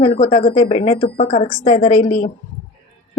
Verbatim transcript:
ಮೇಲೆ ಗೊತ್ತಾಗುತ್ತೆ ಬೆಣ್ಣೆ ತುಪ್ಪ ಕರಗಿಸ್ತಾ ಇದ್ದಾರೆ ಇಲ್ಲಿ.